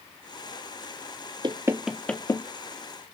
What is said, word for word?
(no speech)